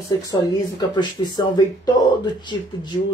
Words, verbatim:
sexualismo, com a prostituição, veio todo tipo de uso